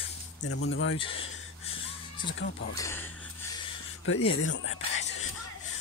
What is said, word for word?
then I'm on the road to the car park. But yeah, they're not that bad.